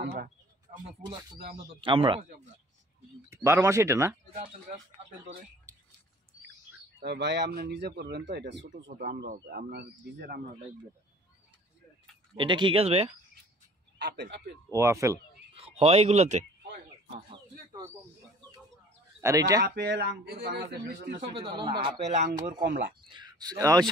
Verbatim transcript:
আমরা আমরা ফুল আসতে আমরা আমরা বারো মাস এটা না ভাই আপনি নিজে করবেন তো এটা ছোট ছোট আমরা হবে আপনার বীজের আমরা লাগবে এটা কি গাছ ভাই আপেল ও আপেল হয় এগুলাতে হয় হয় আর এটা আপেল আঙ্গুর বাংলাদেশের জন্য আপেল আঙ্গুর কমলা